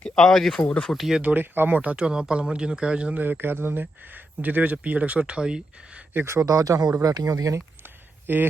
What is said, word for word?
ਕਿ ਆਹ ਜੀ ਫੋੜ ਫੁੱਟੀ ਹੈ ਦੋੜੇ, ਆਹ ਮੋਟਾ ਝੋਨਾ ਪਲਮਨ ਜਿਹਨੂੰ ਕਹਿ ਜਾਂਦੇ ਕਹਿ ਦਿੰਦੇ ਨੇ, ਜਿਹਦੇ ਵਿੱਚ ਪੀ ਐਲ ਇੱਕ ਸੌ ਅਠਾਈ ਇੱਕ ਸੌ ਦਸ ਜਾਂ ਹੋਰ ਵਰਾਇਟੀਆਂ ਆਉਂਦੀਆਂ ਨੇ। ਇਹ